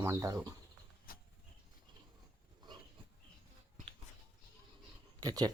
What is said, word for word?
అంటారు.